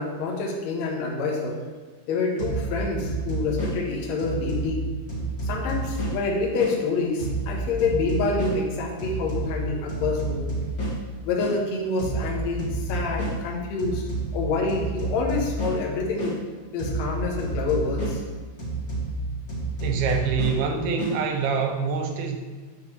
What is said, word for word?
not just king and advisor. They were two friends who respected each other deeply. Sometimes when I read their stories, I feel that Birbal knew exactly how to handle Akbar's mood. Whether the king was angry, sad, confused, or worried, he always solved everything with his calmness and clever words. Exactly. One thing I love most is